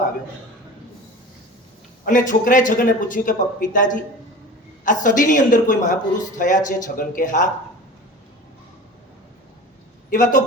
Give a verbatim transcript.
આવ્યો અને છોકરાએ છગનને પૂછ્યું કે પિતાજી આ સદીની અંદર કોઈ મહાપુરુષ થયા છે? છગન કે હા. એવા તો